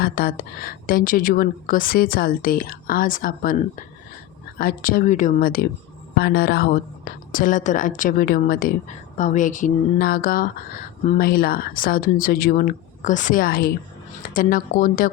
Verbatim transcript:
राहतात, त्यांचे जीवन कसे चालते आज आपण आजच्या व्हिडिओमध्ये पाहणार आहोत. चला तर आजच्या व्हिडिओमध्ये पाहूया की नागा महिला साधूंचं जीवन कसे आहे, त्यांना कोणत्या